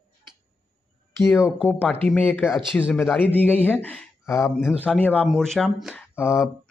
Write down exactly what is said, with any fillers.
की को पार्टी में एक अच्छी जिम्मेदारी दी गई है। हिंदुस्तानी अवाम मोर्चा